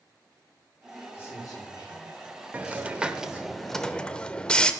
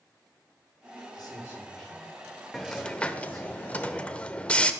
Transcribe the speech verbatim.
Sim, sim.